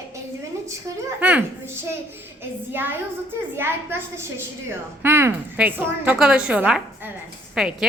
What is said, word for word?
Eldiveni çıkarıyor. E, şey e, Ziya'yı uzatıyor. Ziya ilk başta şaşırıyor. Hmm, peki. Sonra tokalaşıyorlar. Evet. Peki.